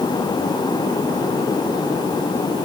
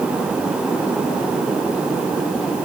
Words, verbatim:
(no speech)